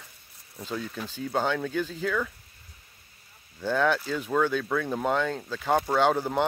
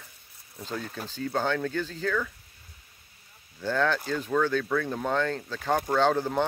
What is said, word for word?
And so you can see behind McGizzy here, that is where they bring the mine, the copper out of the mine.